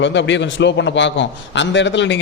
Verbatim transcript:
வந்து அப்படியே கொஞ்சம் ஸ்லோ பண்ண பார்க்கும். அந்த இடத்துல நீங்கள்